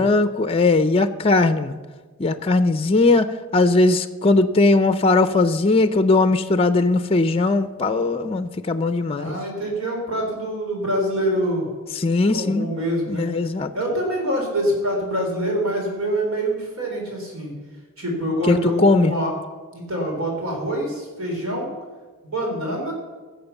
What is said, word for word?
branco, é, e a carne, mano. E a carnezinha, às vezes quando tem uma farofazinha que eu dou uma misturada ali no feijão, pá, mano, fica bom demais. Ah, entendi. É o prato do, do brasileiro Sim, comum sim. mesmo, né? É, exato. Eu também gosto desse prato brasileiro, mas o meu é meio diferente assim. Tipo, eu O que é que gosto, tu eu come come? uma. Então, eu boto arroz, feijão, banana.